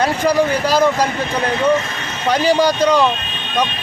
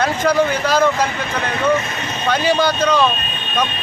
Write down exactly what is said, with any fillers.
pension విధానం కల్పించలేదు, పని మాత్రం